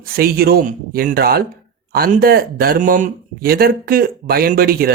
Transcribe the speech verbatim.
செய்கிறோம் என்றால் அந்த தர்மம் எதற்கு பயன்படுகிறது?